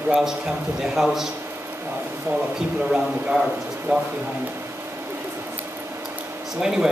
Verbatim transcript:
Grouse come to the house uh, with all the people around the garden, just walk behind them. So anyway.